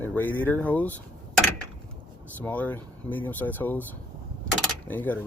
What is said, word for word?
a radiator hose, smaller, medium-sized hose. And you got a